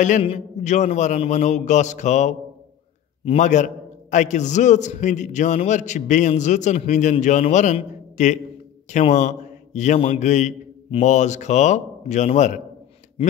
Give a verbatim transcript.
जानवरन वनो गस खाओ मगर अकि ज़च हंद जानवर बेयन ज़चन हंदन जानवरन ते खेवान यम गई माज खाओ जानवर।